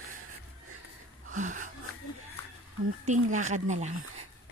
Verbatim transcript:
Kunting lakad na lang.